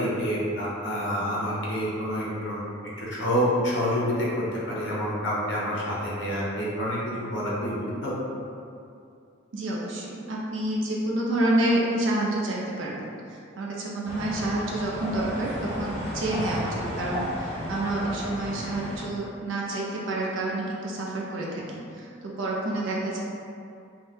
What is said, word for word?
থেকে আ আ আমাকে কোনো একজন একটু সহ সহযোগিতা করতে পারি এমন কাউকে আমার সাথে নেয়া এই ধরনের কিছু বলা কি উচিত হবে? জি, অবশ্যই। আপনি যেকোনো ধরনের সাহায্য চাইতে পারবেন। আমার কাছে মনে হয় সাহায্য যখন দরকার তখন চেয়ে নেওয়া উচিত। কারণ আমরা অনেক সময় সাহায্য না চাইতে পারার কারণে কিন্তু সাফার করে থাকি। তো পরক্ষণে দেখা যায়